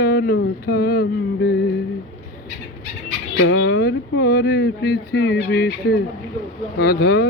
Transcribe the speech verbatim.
থামবে, তারপরে পৃথিবীতে আধার